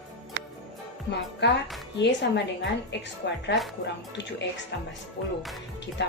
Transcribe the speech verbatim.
Maka Y sama dengan X kuadrat kurang tujuh X tambah sepuluh. Kita